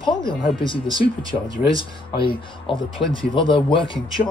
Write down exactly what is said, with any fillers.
partly on how busy the supercharger is, that is, are there plenty of other working chargers